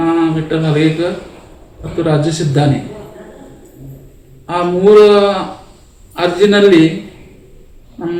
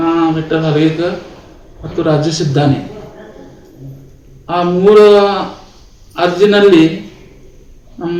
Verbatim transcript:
ವಿಠ್ಠಲ್ ಹಲಗೇಕರ್ ಮತ್ತು ರಾಜೇಶ್ ಸಿದ್ದಾನೆ. ಆ ಮೂರು ಅರ್ಜಿನಲ್ಲಿ ನಮ್ಮ